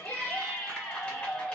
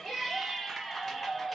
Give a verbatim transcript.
(no speech)